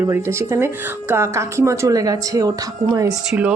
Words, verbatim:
বাড়িটা, সেখানে কাকিমা চলে গেছে, ও ঠাকুমা এসেছিল।